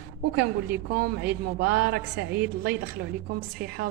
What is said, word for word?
وكنقول لكم عيد مبارك سعيد، الله يدخلوا عليكم بالصحيحه